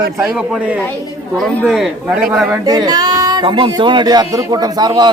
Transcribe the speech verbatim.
சைவ பணி தொடர்ந்து நடைபெற வேண்டி கம்பம் சிவனடியார் திருக்கூட்டம் சார்பாக